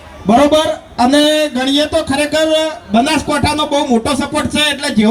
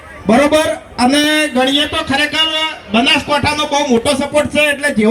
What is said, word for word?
બરોબર. અને ગણીએ તો ખરેખર બનાસકાંઠાનો બહુ મોટો સપોર્ટ છે, એટલે જેવો